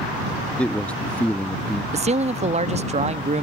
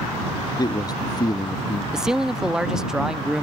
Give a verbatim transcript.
It was the feeling of being... The ceiling of the largest drawing room